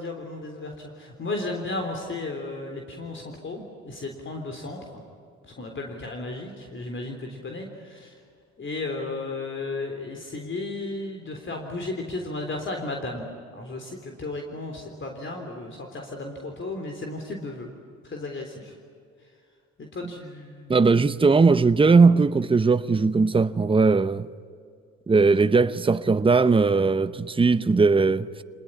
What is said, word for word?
des ouvertures. Moi j'aime bien avancer euh, les pions centraux, essayer de prendre le centre, ce qu'on appelle le carré magique, j'imagine que tu connais, et euh, essayer de faire bouger les pièces de mon adversaire avec ma dame. Alors je sais que théoriquement c'est pas bien de sortir sa dame trop tôt, mais c'est mon style de jeu, très agressif. Et toi tu... Ah bah justement, moi je galère un peu contre les joueurs qui jouent comme ça. En vrai, euh, les, les gars qui sortent leur dame euh, tout de suite ou des,